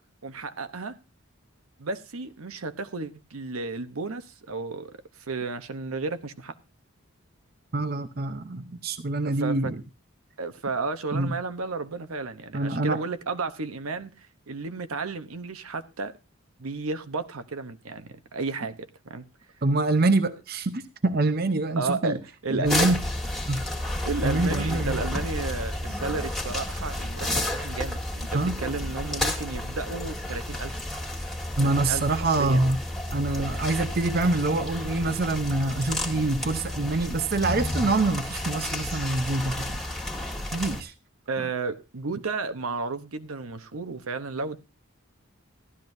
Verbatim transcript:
ومحققها، بس مش هتاخد ال- البونص او في عشان غيرك مش محقق. اه لا آه، الشغلانة ف ف دي. فاه شغلانه ما مم. يعلم بها الا ربنا فعلا يعني. انا عشان كده بقول أنا لك اضعف الايمان اللي متعلم انجليش حتى بيخبطها كده من يعني اي حاجه، انت فاهم. طب ما ألماني بقى. ألماني بقى نشوف اه ال... ال... الألماني. ألماني الالماني، انت بيعملوا الالماني آه، السالري بصراحه عشان الدخل بتاعهم جامد. انت اه. بتتكلم ان هم ممكن يبداوا ب ثلاثين ألف ما انا اربعين ألف الصراحه حرفيا. انا عايز ابتدي فاهم اللي هو اقول ايه مثلا اشوف لي كورس الماني، بس اللي عرفت ان هو ما فيش في مصر مثلا موجود كده. مفيش. آه، جوتا معروف جدا ومشهور، وفعلا لو